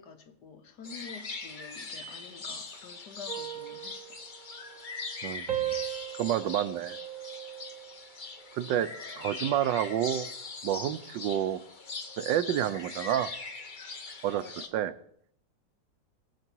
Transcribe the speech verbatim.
가지고 선의의 게 아닌가 그런 생각을 좀 했어. 음, 그 말도 맞네. 그때 거짓말을 하고 뭐 훔치고 애들이 하는 거잖아. 어렸을 때.